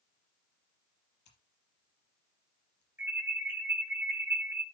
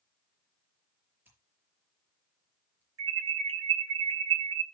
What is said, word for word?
(no speech)